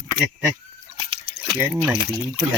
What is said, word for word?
என்ன டீப்புல